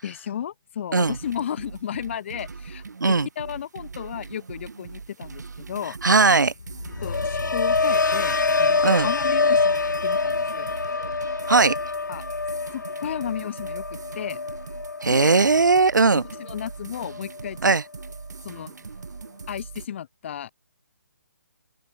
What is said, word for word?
でしょ？そう、うん。私も前までうん。沖縄の本島はよく旅行に行ってたんですけど、はい。と思考を変えて、あの、うん。奄美大島に行ってみたんです。はい。あ、すっごい奄美大島良くって、で、へえ、うん。今年の夏ももう一回、ええ。その、愛してしまった